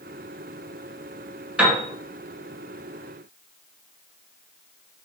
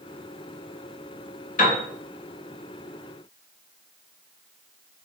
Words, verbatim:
(no speech)